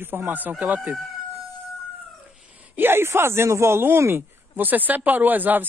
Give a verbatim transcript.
de formação que ela teve. E aí, fazendo volume, você separou as aves